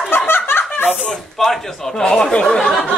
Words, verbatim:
Jag får sparken snart.